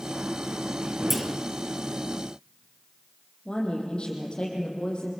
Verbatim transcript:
One evening she had taken the boys and